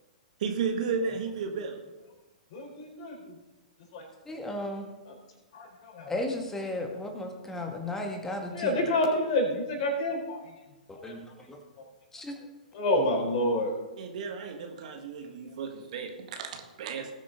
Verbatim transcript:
He feel good now. He feel better. She um, Asia said, "What must call it? Now you gotta teach." Yeah, they call me good. You think I can? She, oh my lord. And there I ain't never called you ugly. You fucking fat bastard.